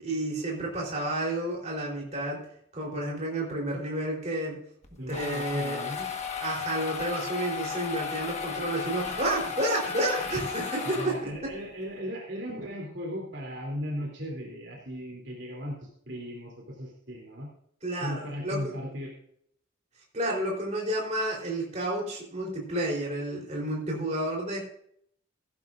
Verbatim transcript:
y siempre pasaba algo a la mitad, como por ejemplo en el primer nivel que te... Ajá, no te vas subiendo, se invertían los controles y no... ¡Ah! ¡Ah! ¡Ah! Era, era, era un gran juego para una noche de así que llegaban tus primos o cosas así, ¿no? Claro, para lo, compartir. Claro, lo que uno llama el couch multiplayer, el, el multijugador de